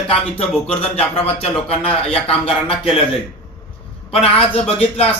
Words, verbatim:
काम इथं भोकरदन जाफराबादच्या लोकांना या कामगारांना केलं जाईल. पण आज बघितलं